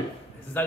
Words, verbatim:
Es ist